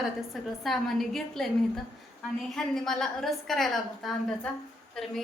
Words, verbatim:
ते सगळं सामान घेतलंय मी इथं आणि ह्यांनी मला रस करायला होता आंब्याचा, तर मी